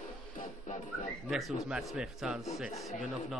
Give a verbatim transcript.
Nestles Matt Smith, turn six. Good enough.